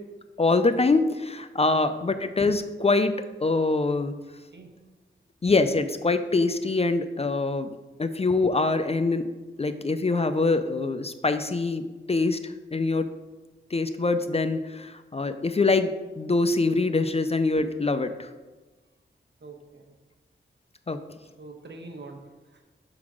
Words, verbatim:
all the time, uh, but it is quite uh, yes, it's quite tasty. And uh, if you are in, like, if you have a uh, spicy taste in your taste buds, then uh, if you like those savory dishes, then you would love it. Okay. So three in one.